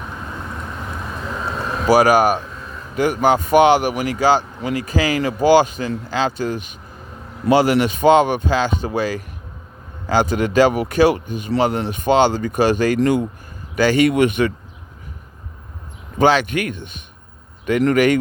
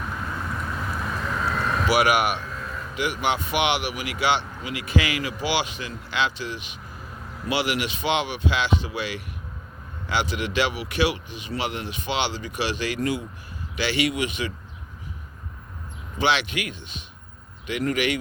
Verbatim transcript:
But uh, this, my father, when he got, when he came to Boston after his mother and his father passed away, after the devil killed his mother and his father because they knew that he was the Black Jesus. They knew that he